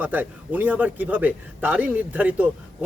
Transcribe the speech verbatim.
মাথায় উনি আবার কিভাবে তারই নির্ধারিত